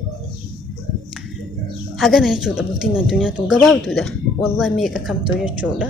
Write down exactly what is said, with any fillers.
hagana jechuudha bultiin addunyaa tun gabaabduudha wallahi meeqa kamtu jechuudha